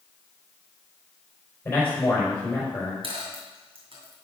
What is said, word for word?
The next morning he met her.